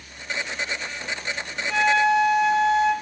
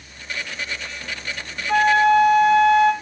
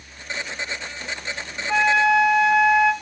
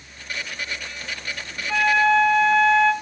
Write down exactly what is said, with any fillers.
(no speech)